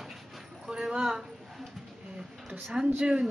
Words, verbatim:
これは、えー、っとさんじゅうに